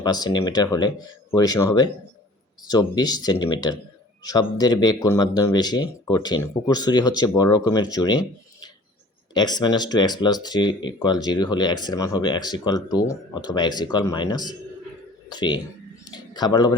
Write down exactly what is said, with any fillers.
পাঁচ সেন্টিমিটার হলে পরিসীমা হবে চব্বিশ সেন্টিমিটার। শব্দের বেগ কোন মাধ্যমে বেশি কঠিন? কুকুর চুরি হচ্ছে বড় রকমের চুরি। X minus two x plus three equal zero হলে এক্সের মান হবে এক্স ইকুয়াল টু অথবা এক্স ইকুয়াল মাইনাস থ্রি। খাবার লোভে